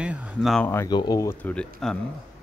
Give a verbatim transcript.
Now I go over to the end